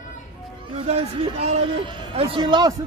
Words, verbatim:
You dance speak Arabic, and she lost it.